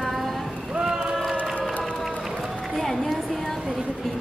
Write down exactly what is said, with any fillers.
네, 안녕하세요. 베리굿